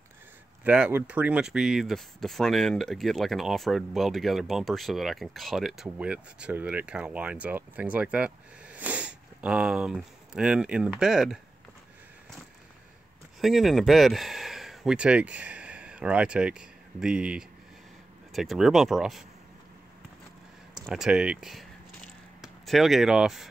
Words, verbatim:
that would pretty much be the, the front end. I get like an off-road weld-together bumper so that I can cut it to width so that it kind of lines up, things like that. Um, and in the bed, thinking in the bed, we take, or I take the, take the rear bumper off. I take tailgate off